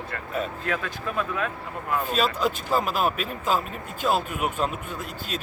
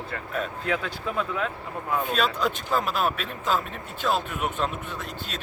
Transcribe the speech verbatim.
Evet. Fiyat açıklamadılar ama pahalı Fiyat olacak. açıklanmadı ama benim tahminim iki bin altı yüz doksan dokuz ya da iki bin yedi